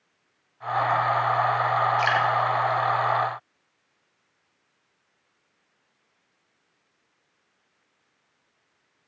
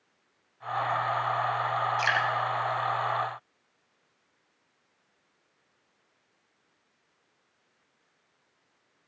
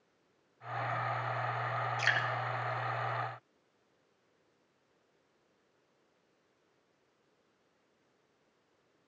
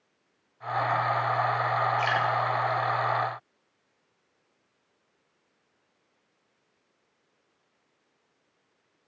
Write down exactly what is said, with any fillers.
(no speech)